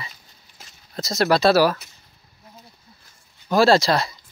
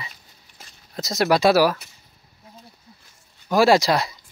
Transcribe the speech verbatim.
अच्छा से बता दो। बहुत अच्छा है।